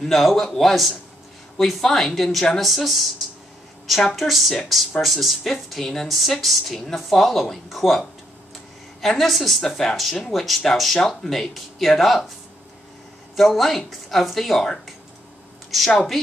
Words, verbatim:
No, it wasn't. We find in Genesis chapter six, verses fifteen and sixteen, the following, quote, "And this is the fashion which thou shalt make it of. The length of the ark shall be